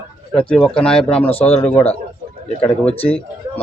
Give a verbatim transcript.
ప్రతి ఒక్క నాయ బ్రాహ్మణ సోదరుడు కూడా ఇక్కడికి వచ్చి